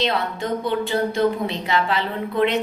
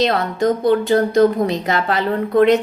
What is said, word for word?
অন্ত পর্যন্ত ভূমিকা পালন করে